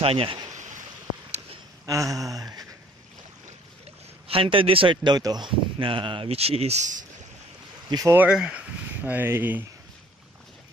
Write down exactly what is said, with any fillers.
Tanya. Ah, haunted resort daw to, na which is before ay